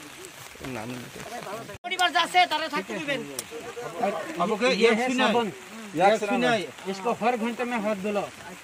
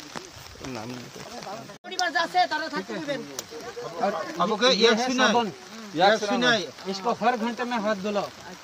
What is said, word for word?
নাম পরিবার যাচ্ছে তারা থাকতে দিবেন अब के एक सुनाई एक सुनाई इसको हर घंटे में हाथ धुलो